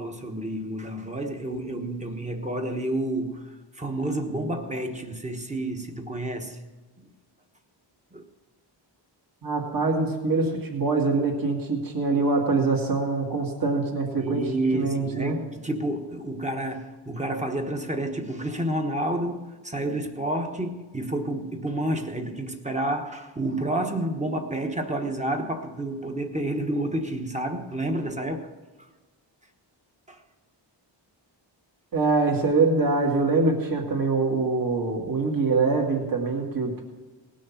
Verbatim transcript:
sobre mudar a voz, eu, eu, eu me recordo ali o famoso Bomba Pet, não sei se, se tu conhece. Rapaz, nos primeiros futebols ali, né, que a gente tinha ali uma atualização constante, né, Isso, frequentemente, né? né? Que tipo, o cara, o cara fazia transferência, tipo, o Cristiano Ronaldo saiu do esporte e foi pro, e pro Manchester. Aí tu tinha que esperar o próximo Bomba Pet atualizado para poder ter ele do outro time, sabe? Lembra dessa época? É, isso é verdade. Eu lembro que tinha também o, o, o Wing Eleven também, que, o-